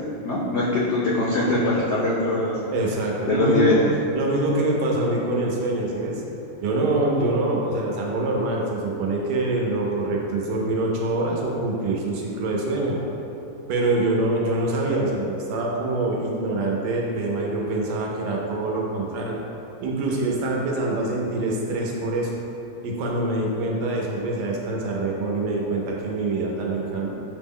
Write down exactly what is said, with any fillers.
¿no? No es que tú te concentres para estar dentro de los, Exacto. de Lo los mismo, niveles. lo mismo que me pasó a mí con el sueño, ¿sí ves? Yo no, yo no, o sea, es algo normal. Se supone que lo correcto es dormir ocho horas o cumplir su ciclo de sueño. Pero yo no, yo no sabía, o sea, estaba como ignorante del tema y yo pensaba que era todo lo contrario. Inclusive estaba empezando a sentir estrés por eso. Y cuando me di cuenta de eso, empecé a descansar mejor y me di cuenta que mi vida también cambió.